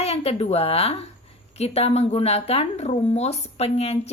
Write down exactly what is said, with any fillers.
Yang kedua, kita menggunakan rumus pengenceran